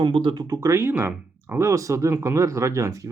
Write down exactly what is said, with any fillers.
Буде тут Україна, але ось один конверт радянський.